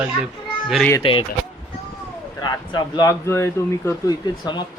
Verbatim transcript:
घरी येता येता. तर आजचा ब्लॉग जो आहे तो मी करतो इथेच समाप्त.